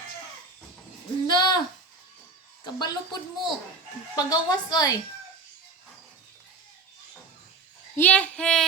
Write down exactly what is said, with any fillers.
Na, kabalupod mo. Pagawas ay. Yehe!